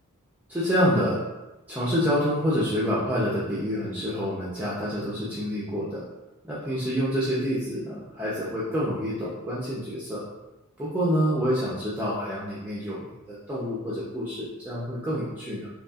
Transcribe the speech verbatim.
是这样的，城市交通或者水管坏了的比喻很适合我们家，大家都是经历过的。那平时用这些例子呢，孩子会更容易懂关键角色。不过呢，我也想知道海洋里面有名的动物或者故事，这样会更有趣呢。